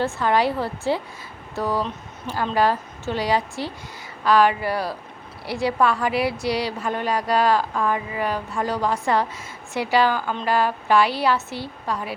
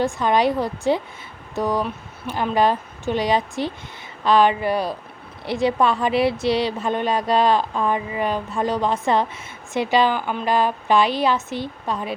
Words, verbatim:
ছাড়াই হচ্ছে। তো আমরা চলে যাচ্ছি। আর এই যে পাহাড়ের যে ভালো লাগা আর ভালোবাসা, সেটা আমরা প্রায়ই আসি পাহাড়ে